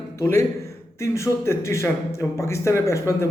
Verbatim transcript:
তোলে তিনশো তেত্রিশ রান এবং পাকিস্তানের ব্যাটসম্যানদের